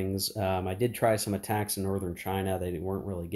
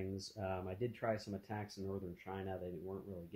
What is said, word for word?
Um, I did try some attacks in northern China. They weren't really